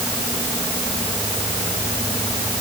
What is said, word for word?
(no speech)